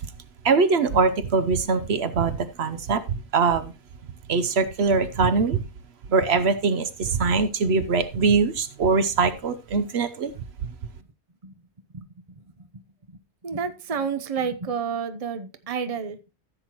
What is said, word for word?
I read an article recently about the concept of a circular economy where everything is designed to be re- reused or recycled infinitely. That sounds like uh, the ideal.